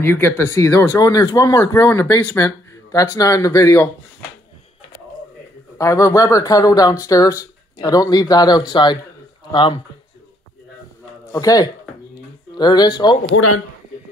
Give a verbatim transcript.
You get to see those. Oh, and there's one more grill in the basement. That's not in the video. I have a Weber kettle downstairs. I don't leave that outside. Um, okay. There it is. Oh, hold on.